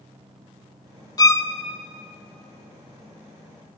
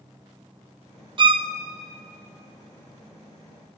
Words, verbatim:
(no speech)